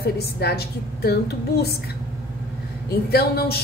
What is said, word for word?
felicidade que tanto busca. Então não